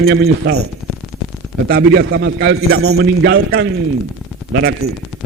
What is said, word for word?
menyesal. Tetapi dia sama sekali tidak mau meninggalkan, saudaraku.